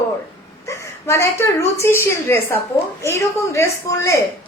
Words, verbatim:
মানে একটা রুচিশীল ড্রেস আপু, এইরকম ড্রেস পরলে